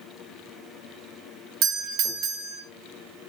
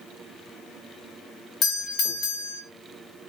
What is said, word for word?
(no speech)